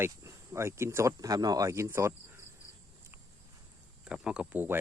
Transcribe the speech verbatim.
อ้อยกินสดครับเนาะอ้อยกินสดกับมันก็ปลูกไว้